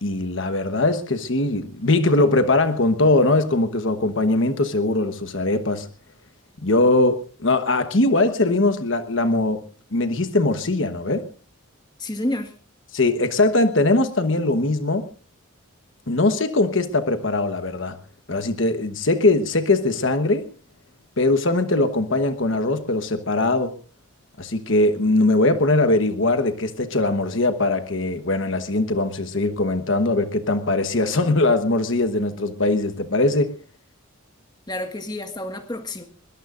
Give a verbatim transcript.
Y la verdad es que sí, vi que lo preparan con todo, ¿no? Es como que su acompañamiento seguro, sus arepas. Yo, no, aquí igual servimos la, la mo- me dijiste morcilla, ¿no ve? Sí, señor. Sí, exactamente, tenemos también lo mismo. No sé con qué está preparado, la verdad, pero así te, sé que, sé que es de sangre, pero usualmente lo acompañan con arroz, pero separado. Así que mm, me voy a poner a averiguar de qué está hecho la morcilla para que, bueno, en la siguiente vamos a seguir comentando a ver qué tan parecidas son las morcillas de nuestros países, ¿te parece? Claro que sí, hasta una próxima.